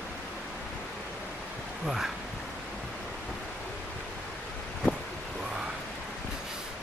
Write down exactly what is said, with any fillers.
Wah.